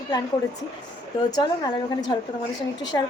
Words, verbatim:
Plan করেছি। তো চলো মেলার ওখানে ঝলকটা তোমাদের সঙ্গে একটু শেয়ার